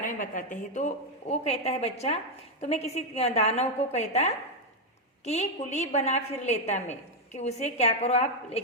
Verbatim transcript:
में बताते हैं। तो वो कहता है बच्चा, तो मैं किसी दानव को कहता कि कुली बना फिर लेता मैं, कि उसे क्या करो आप